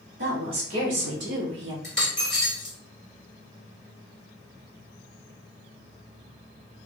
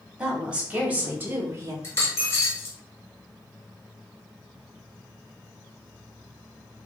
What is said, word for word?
That will scarcely do here.